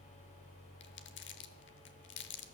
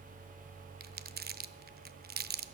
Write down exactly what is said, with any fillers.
(no speech)